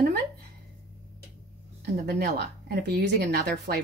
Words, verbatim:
cinnamon and the vanilla. And if you're using another flavor